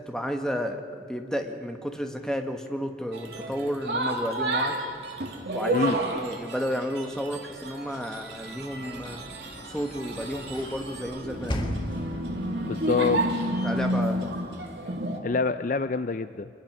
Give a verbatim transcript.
بتبقى عايزة بيبدأ من كتر الذكاء اللي وصلوا له الت- والتطور ان هم بيبقى ليهم وعي، وعايزين يعني بدأوا يعملوا ثورة بحيث ان هم ليهم صوت ويبقى ليهم حقوق برضه زيهم زي البني آدمين. بالظبط. لا، لعبة اللعبة اللعبة جامدة جدا.